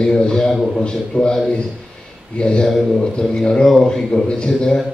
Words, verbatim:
hallazgos conceptuales y hallazgos terminológicos, etcétera,